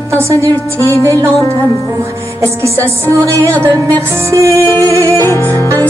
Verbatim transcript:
dans un ultime et lent amour, esquisse un sourire de merci.